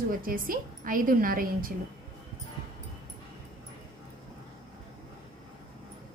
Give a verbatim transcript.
వచ్చేసి ఐదున్నర ఇంచులు.